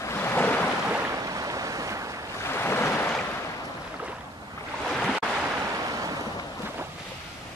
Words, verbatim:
(no speech)